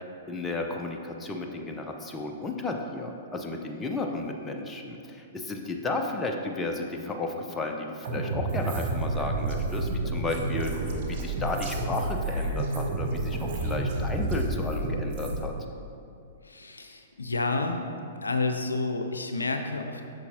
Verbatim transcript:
In der Kommunikation mit den Generationen unter dir, also mit den jüngeren Mitmenschen, ist sind dir da vielleicht diverse Dinge aufgefallen, die du vielleicht auch gerne einfach mal sagen möchtest, wie zum Beispiel, wie sich da die Sprache verändert hat oder wie sich auch vielleicht dein Bild zu allem geändert hat? Ja, also ich merke